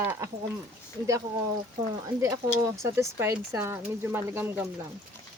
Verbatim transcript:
Uh, ako hindi ako kung hindi ako satisfied sa medyo maligamgam lang.